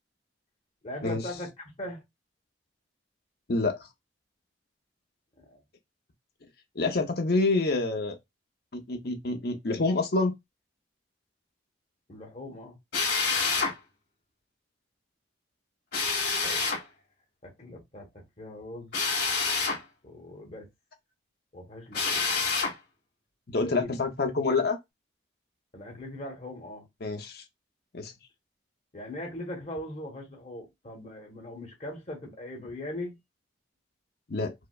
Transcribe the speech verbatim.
الأكلة بتاعتك ماشي. كبسة؟ لا. الأكلة بتاعتك دي آه، م- م- م- م- لحوم أصلا؟ اللحوم اه. الأكلة بتاعتك فيها رز وبس ومفيهاش لحوم؟ أنت قلت الأكلة غريبة. بتاعتك فيها لحوم ولا لأ؟ أنا أكلتي فيها لحوم اه. ماشي. اسأل. يعني إيه أكلتك فيها رز ومفيهاش لحوم؟ طب ما ما لو مش كبسة تبقى إيه، برياني؟ لا.